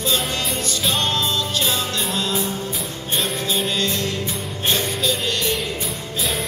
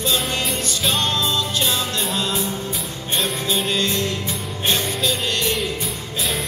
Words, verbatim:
För en skakande hand efter dig, efter dig.